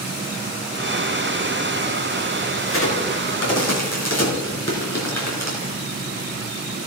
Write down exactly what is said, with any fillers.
(no speech)